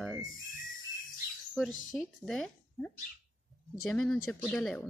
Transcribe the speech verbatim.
Sfârșit de... Ce? Gemen început de leu.